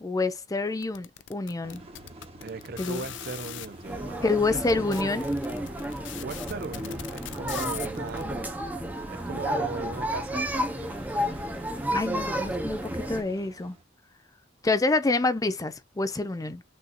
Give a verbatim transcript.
Western Un- Union. Eh, creo que Western Union. ¿Qué es Western Union? Western Union. Ay, no, un poquito de eso. Ya esa tiene más vistas. Western Union.